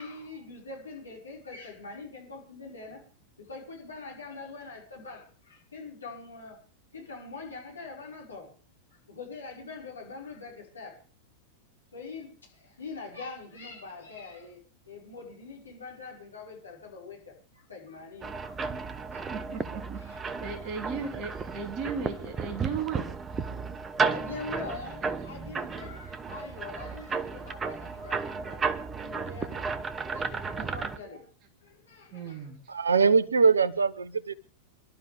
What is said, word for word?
Joseph ken ke ke ke tajmani ken ko tin de na because ko ba na ga na wa na ta ba ken tong ken tong mo yang ga ya ba na to because they are given be ko ba no back step so in in a gang no ba ke e mo di ni ken ba ta bin ga we ta ba we ta tajmani e e yin e yin e yin we I wish you were going to